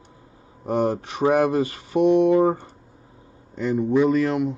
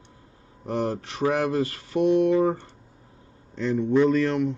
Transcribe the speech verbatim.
uh, Travis four, and William